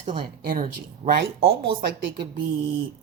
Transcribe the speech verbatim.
masculine energy, right? Almost like they could be